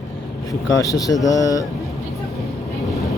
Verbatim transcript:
Şu karşısı da